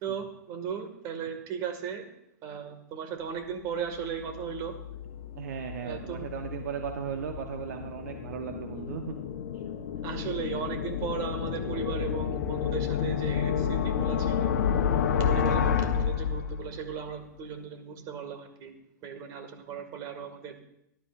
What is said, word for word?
তো বন্ধু, তাহলে ঠিক আছে। আহ, তোমার সাথে অনেকদিন পরে আসলে কথা হইলো। হ্যাঁ হ্যাঁ, আহ, তো তোমার সাথে অনেকদিন পরে কথা হলো, কথা বলে আমার অনেক ভালো লাগলো বন্ধু। আসলে অনেকদিন পর আমাদের পরিবার এবং বন্ধুদের সাথে যে স্মৃতিগুলো ছিল, পরিবার এবং বন্ধুদের যে গুরুত্বগুলো, সেগুলো আমরা দুজন দুজন বুঝতে পারলাম আর কি। বা এগুলো নিয়ে আলোচনা করার ফলে আরো আমাদের